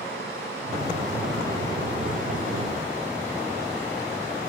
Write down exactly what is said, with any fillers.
(no speech)